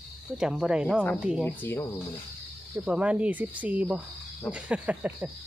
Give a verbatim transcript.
ก็จำบ่ได้เนาะวันที่ยี่สิบสี่เนาะคือประมาณยี่สิบสี่บ่